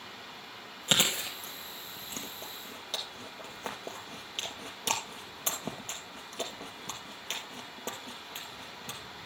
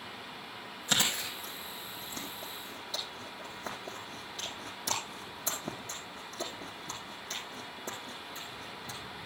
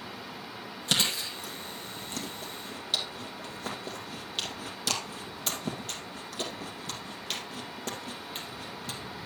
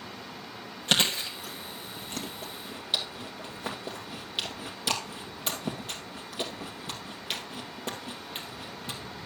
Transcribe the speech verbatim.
(no speech)